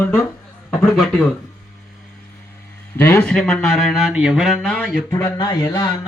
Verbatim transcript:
అప్పుడు గట్టిగా అవుతుంది. జై శ్రీమన్నారాయణ అని ఎవరన్నా ఎప్పుడన్నా ఎలా అన్నా